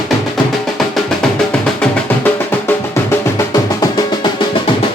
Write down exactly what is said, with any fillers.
(no speech)